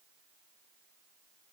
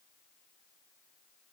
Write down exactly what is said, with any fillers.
(no speech)